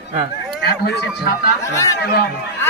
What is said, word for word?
এক হচ্ছে ছাতা এবং